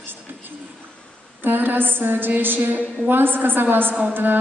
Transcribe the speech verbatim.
Teraz dzieje się łaska za łaską dla